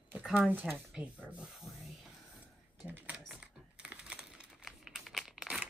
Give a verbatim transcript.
the contact paper before I did this.